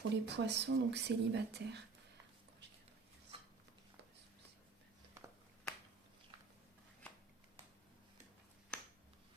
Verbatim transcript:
pour les poissons, donc célibataires.